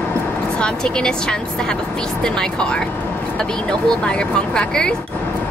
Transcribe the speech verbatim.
So I'm taking this chance to have a feast in my car. I've eaten a whole bag of prawn crackers.